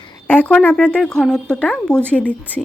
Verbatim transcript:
এখন আপনাদের ঘনত্বটা বুঝিয়ে দিচ্ছি।